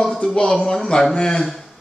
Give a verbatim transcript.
Walking through Walmart, I'm like, man,